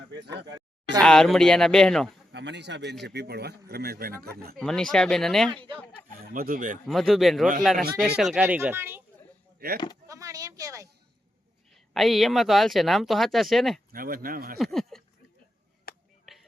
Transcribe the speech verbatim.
આ હરમડિયાના બહેનો મનીષાબેન છે પીપળવા, રમેશભાઈના ઘરના મનીષાબેન અને મધુબેન. મધુબેન રોટલાના સ્પેશિયલ કારીગર. એ કમાણી એમ કહેવાય. આઈ એમાં તો હાલ છે, નામ તો સાચા છે ને. નામ નામ